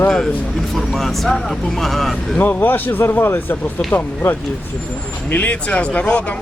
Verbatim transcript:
інформацію, допомагати. Ну, ваші зарвалися просто там, в радіївці. Міліція з народом.